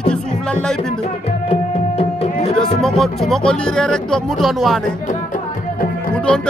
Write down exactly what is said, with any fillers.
ci suuf lan lay bind li de su ma ko su ma ko liiree rek doon mu doon waane mu doon